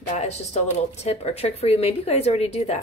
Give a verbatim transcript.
that is just a little tip or trick for you. Maybe you guys already do that.